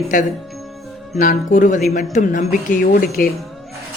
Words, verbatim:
நான் கூறுவதை மட்டும் நம்பிக்கையோடு கேள்.